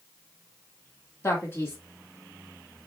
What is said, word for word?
Socrates.